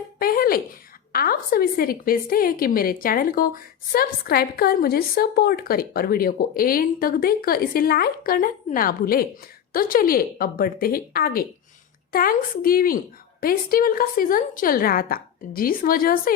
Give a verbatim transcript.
पहले आप सभी से रिक्वेस्ट है कि मेरे चैनल को सब्सक्राइब कर मुझे सपोर्ट करें और वीडियो को एंड तक देखकर इसे लाइक करना ना भूलें। तो चलिए अब बढ़ते हैं आगे। थैंक्स गिविंग फेस्टिवल का सीजन चल रहा था, जिस वजह से